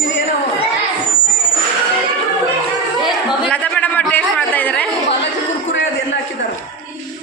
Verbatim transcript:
Lata madam taste ಮಾಡ್ತಾ ಇದ್ದಾರೆ. ಕುರ್ಕುರೆ ಅದೆಲ್ಲ ಹಾಕಿದ್ದಾರೆ.